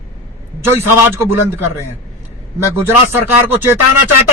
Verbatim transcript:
जो इस आवाज को बुलंद कर रहे हैं। मैं गुजरात सरकार को चेताना चाहता